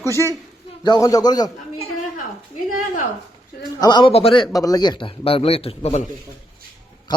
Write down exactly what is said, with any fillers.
খুশি যাও ওখানে যাও করে যাও আমার বাবারে বাবার লাগে একটা বাবার লাগে একটা বাবার